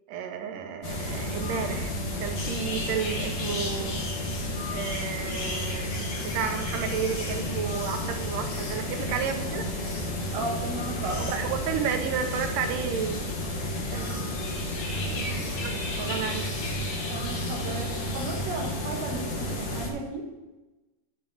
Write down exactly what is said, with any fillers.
آه امبارح كان في فيلم اسمه آه بتاع محمد هنيدي كان اسمه عسكر في المعسكر ده، انا حكيت لك عليه قبل كده. اه فيلم هو فيلم قديم انا اتفرجت عليه. اتفرجنا عليه